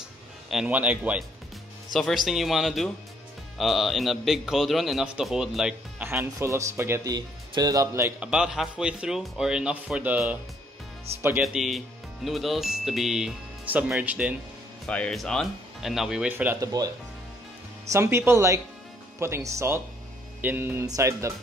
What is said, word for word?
and one egg white. So first thing you want to do, uh, in a big cauldron, enough to hold like a handful of spaghetti, fill it up like about halfway through, or enough for the spaghetti noodles to be submerged in. Fire is on, and now we wait for that to boil. Some people like putting salt inside the